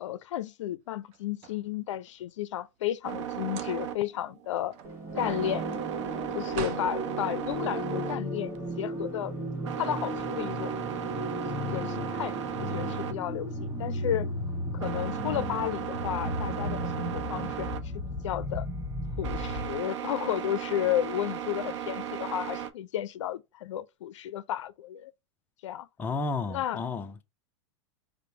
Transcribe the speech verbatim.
呃看似漫不经心，但实际上非常的精致，非常的干练，就是把把慵懒和干练结合的恰到好处的一种人形态，我觉得是比较流行。但是可能出了巴黎的话，大家的生活方式还是比较的朴实，包括就是如果你住的很偏僻的话，还是可以见识到很多朴实的法国人。这样哦，那哦，